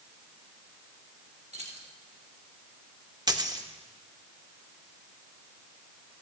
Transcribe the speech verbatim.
(no speech)